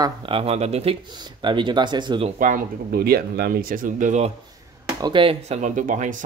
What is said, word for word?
à, hoàn toàn tương thích, tại vì chúng ta sẽ sử dụng qua một cái cục đuổi điện là mình sẽ sử dụng được rồi. Ok, sản phẩm được bảo hành